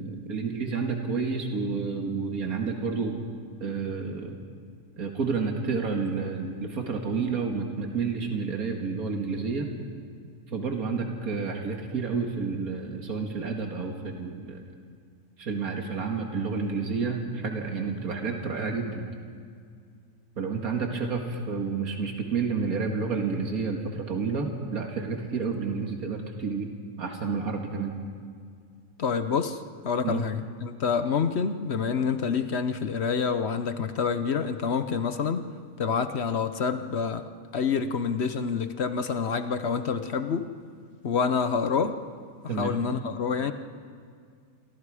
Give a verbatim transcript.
الانجليزي عندك كويس، ويعني عندك برضو آه، آه، قدرة انك تقرا ل- لفترة طويلة وما ما تملش من القراية باللغة الانجليزية. فبرضو عندك آه، حاجات كتير قوي في ال- سواء في الادب او في ال- في المعرفة العامة باللغة الانجليزية، حاجة يعني بتبقى حاجات رائعة جدا. فلو انت عندك شغف ومش مش بتمل من القرايه باللغه الانجليزيه لفتره طويله، لا في حاجات كتير قوي بالانجليزي تقدر تبتدي بيها احسن من العربي كمان. طيب بص اقول لك على مم. حاجه. انت ممكن بما ان انت ليك يعني في القرايه وعندك مكتبه كبيره، انت ممكن مثلا تبعت لي على واتساب آه، اي ريكومنديشن لكتاب مثلا عاجبك او انت بتحبه، وانا هقراه، احاول ان تمام. انا اقراه يعني.